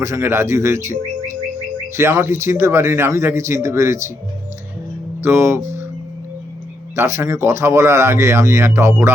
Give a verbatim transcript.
আমার সঙ্গে রাজি হয়েছে। সে আমাকে চিনতে পারেনি, আমি তাকে চিনতে পেরেছি। তো তার সঙ্গে কথা বলার আগে আমি একটা অপরাধ